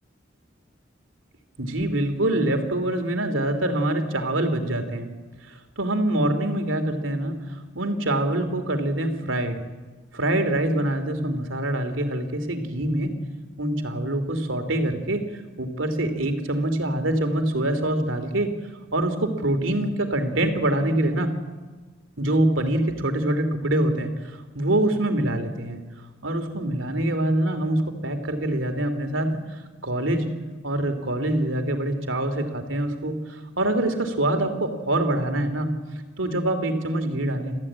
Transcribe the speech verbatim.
जी, बिल्कुल, लेफ्टओवर्स में ना ज़्यादातर हमारे चावल बच जाते हैं। तो हम मॉर्निंग में क्या करते हैं ना, उन चावल को कर लेते हैं फ्राई। फ्राइड राइस बना देते हैं, उसमें मसाला डाल के हल्के से घी में उन चावलों को सौटे करके ऊपर से एक चम्मच या आधा चम्मच सोया सॉस डाल के और उसको प्रोटीन का कंटेंट बढ़ाने के लिए ना जो पनीर के छोटे-छोटे टुकड़े होते हैं, वो उसमें मिला लेते हैं और उसको मिलाने के बाद ना हम उसको पैक करके ले जाते हैं अपने साथ कॉलेज और कॉलेज ले जाके बड़े चाव से खाते हैं उसको। और अगर इसका स्वाद आपको और बढ़ाना है ना, तो जब आप एक चम्मच घी डालें